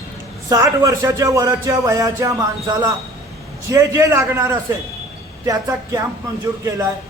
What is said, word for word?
साठ वर्षाच्या वरच्या वयाच्या माणसाला जे जे लागणार असेल त्याचा कॅम्प मंजूर केला आहे.